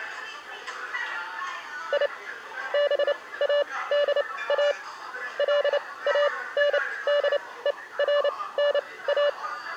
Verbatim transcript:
(no speech)